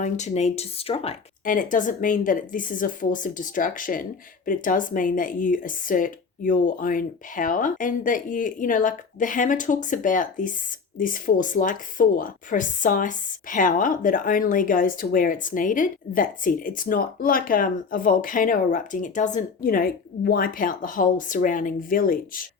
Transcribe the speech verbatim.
going to need to strike. And it doesn't mean that this is a force of destruction, but it does mean that you assert your own power, and that you, you know, like the hammer talks about this, this force like Thor, precise power that only goes to where it's needed. That's it. It's not like um, a volcano erupting. It doesn't, you know, wipe out the whole surrounding village.